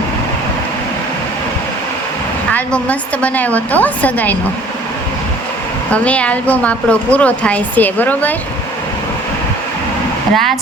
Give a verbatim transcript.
Album મસ્ત બનાવ્યો હતો સગાઈનો. હવે આલ્બમ આપણો પૂરો થાય છે, બરોબર. રાજ